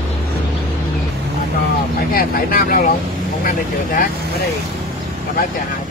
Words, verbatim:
ก็ไปแค่สายน้ำแล้วลองของนั่นเลยเจอนะไม่ได้ทำร้ายเสียหาย